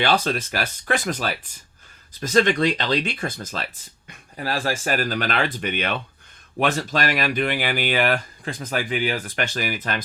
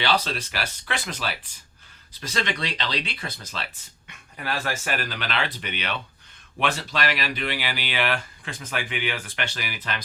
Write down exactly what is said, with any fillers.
We also discussed Christmas lights, specifically L E D Christmas lights. And as I said in the Menards video, wasn't planning on doing any uh, Christmas light videos, especially anytime